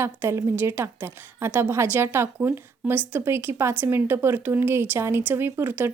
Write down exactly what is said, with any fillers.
टाकताल म्हणजे टाकताल. आता भाज्या टाकून मस्तपैकी पाच मिनटं परतून घ्यायच्या आणि चवीपुरतं